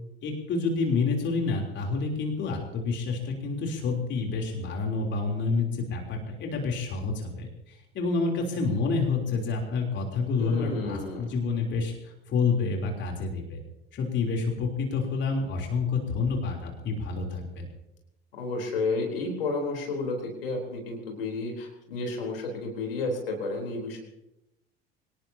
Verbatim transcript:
একটু যদি মেনে চলি না, তাহলে কিন্তু আত্মবিশ্বাসটা কিন্তু সত্যিই বেশ বাড়ানো বা উন্নয়নের যে ব্যাপারটা, এটা বেশ সহজ হবে। এবং আমার কাছে মনে হচ্ছে যে আপনার কথাগুলো আমার বাস্তব হুম। জীবনে বেশ ফলবে বা কাজে দিবে। সত্যিই বেশ উপকৃত হলাম। অসংখ্য ধন্যবাদ। আপনি ভালো থাকবেন। অবশ্যই এই পরামর্শগুলো থেকে আপনি কিন্তু বেরিয়ে নিজের সমস্যা থেকে বেরিয়ে আসতে পারেন। এই বিষয়